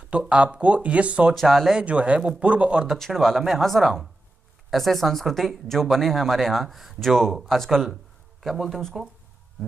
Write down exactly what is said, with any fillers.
तो आपको ये शौचालय जो है वो पूर्व और दक्षिण वाला मैं हंस रहा हूं, ऐसे संस्कृति जो बने हैं हमारे यहां, जो आजकल क्या बोलते हैं उसको,